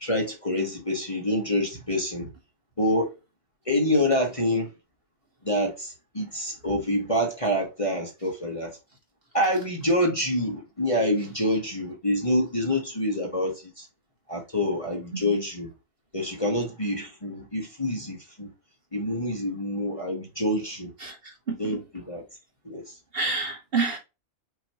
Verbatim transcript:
try to correct the person, you don't judge the person. But any other thing that it's of a bad character and stuff like that, I will judge you. Me, I will judge you. There's no there's no two ways about it at all. I will judge you because you cannot be a fool. A fool is a fool. A mumu is a mumu. I will judge you. Don't do that. Yes.